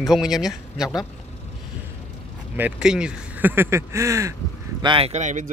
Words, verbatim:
Không anh em nhé, nhọc lắm, mệt kinh. Này cái này bên dưới